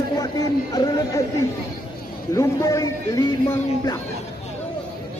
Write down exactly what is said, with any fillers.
Joaquin Arroyo Ortiz, Lumboy limang black.